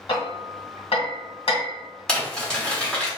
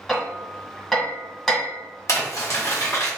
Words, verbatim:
(no speech)